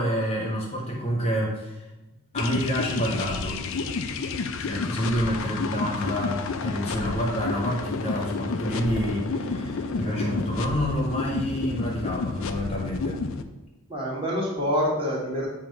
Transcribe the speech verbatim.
è uno sport che comunque a me piace guardarlo, cioè, se io metto tanta attenzione a guardare la partita, soprattutto gli N B A, mi piace molto, però non l'ho mai praticato fondamentalmente. Ma è un bello sport, divertente.